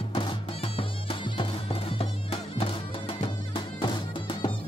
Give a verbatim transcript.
(no speech)